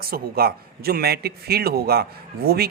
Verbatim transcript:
होगा, जो magnetic field होगा वो भी